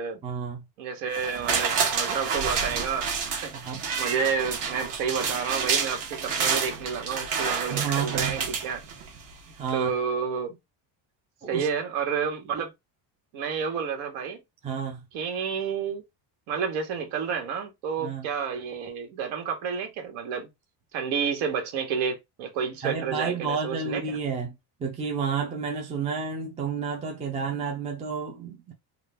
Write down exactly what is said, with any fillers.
हाँ। जैसे मतलब मतलब आपको बताएगा मुझे मैं सही बता रहा हूँ भाई, मैं आपके सपने में देखने लगा हूँ, उसके बारे में हाँ चल रहे हैं कि क्या। हाँ तो सही उस है। और मतलब मैं ये बोल रहा था भाई हाँ कि मतलब जैसे निकल रहा है ना, तो हाँ। क्या ये गर्म कपड़े ले क्या, मतलब ठंडी से बचने के लिए, या कोई अरे स्वेटर भाई जैकेट ऐसा बहुत कुछ ले जरूरी क्या? है, क्योंकि वहां पे मैंने सुना है तुंगनाथ और केदारनाथ में तो